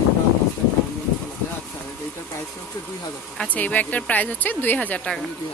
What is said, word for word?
আচ্ছা, এই ব্যাগটার প্রাইস হচ্ছে দুই হাজার টাকা।